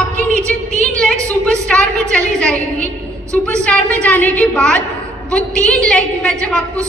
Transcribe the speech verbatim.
आपके नीचे तीन लेग सुपरस्टार में चली जाएगी। सुपरस्टार में जाने के बाद वो तीन लेग में जब आपको